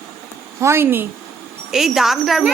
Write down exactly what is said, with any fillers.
হয়নি। এই দাগটার